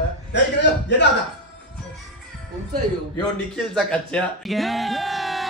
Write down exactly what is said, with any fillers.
यो निखिलचा कच्चा